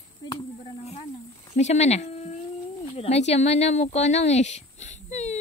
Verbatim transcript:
Macam mana? Macam mana muka nangis?